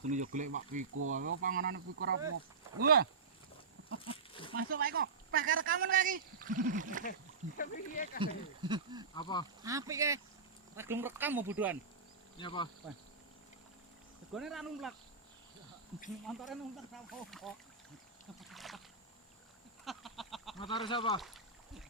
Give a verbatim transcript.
Ini juga gelek Pak Piko, apa panganan Piko rapo? Wah, masuk Pak Piko, pakai rekaman lagi. Apa? Apik ya? Lagi merekam mau buduan. Iya apa? Segone ra numplak. Montore numplak apa? Motor siapa?